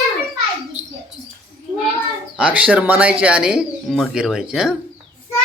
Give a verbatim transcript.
अक्षर म्हणायचे आणि मग गिरवायचे.